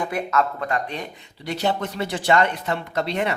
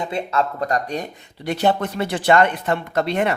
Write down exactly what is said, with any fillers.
यहाँ पे आपको बताते हैं। तो देखिए आपको इसमें जो चार स्तंभ कवि है ना,